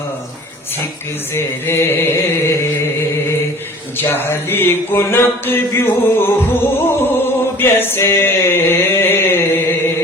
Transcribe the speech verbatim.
हिक ज़ेरे जहली कुनक ब्यू ब्यसे